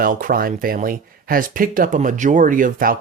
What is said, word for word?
crime family has picked up a majority of Falcone